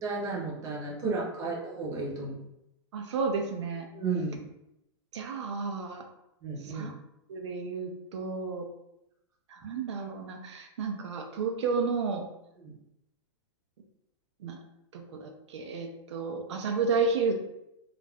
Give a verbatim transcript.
ったいないもったいない。プラン変えた方がいいと思う。あ、そうですね。うん。じゃあ、うんサンうん。クで言うと、なんだろうな。なんか、東京の、うんな、どこだっけ、えっと、麻布台ヒル